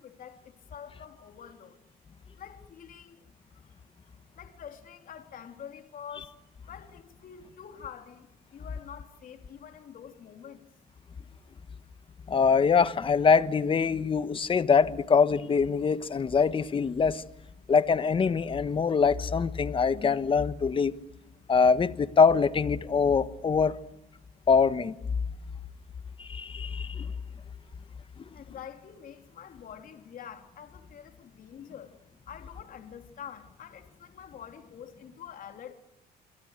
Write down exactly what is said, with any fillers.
protect itself from overload, like feeling like pressuring a temporary pause when things feel too heavy. You are not safe even in those moments. Uh, yeah, I like the way you say that because it be- makes anxiety feel less like an enemy and more like something I can learn to live uh, with without letting it o- overpower me. Anxiety makes my body react as if there is a danger I don't understand, and it's like my body goes into a alert